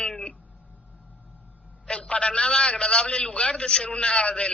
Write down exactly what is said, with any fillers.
el para nada agradable lugar de ser una de